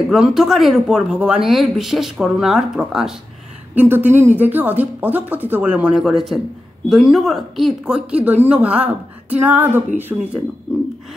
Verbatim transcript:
গ্রন্থকারের উপর ভগবানের বিশেষ করুণার প্রকাশ। কিন্তু তিনি নিজেকে অধিক অধঃপতিত বলে মনে করেছেন। দৈন্য কি কি দৈন্য ভাব তৃণাদপি শুনিছেন।